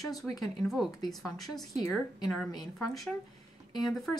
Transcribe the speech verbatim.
We can invoke these functions here in our main function. And the first